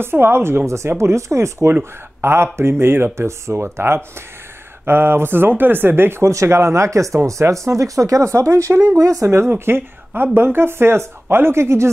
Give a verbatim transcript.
pessoal, digamos assim. É por isso que eu escolho a primeira pessoa, tá? Uh, vocês vão perceber que quando chegar lá na questão certa, vocês vão ver que isso aqui era só para encher linguiça, mesmo que a banca fez. Olha o que que diz